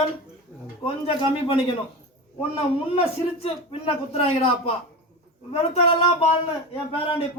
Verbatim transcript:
கொஞ்சம் கம்மி பண்ணிக்கணும். உன்னை முன்ன சிரிச்சு பின்ன குத்துறாங்கடா அப்பா. வெளுத்ததெல்லாம் பால்னு என் பேராண்டி